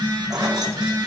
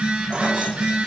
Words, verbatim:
(no speech)